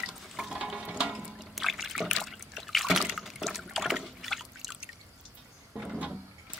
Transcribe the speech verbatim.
(no speech)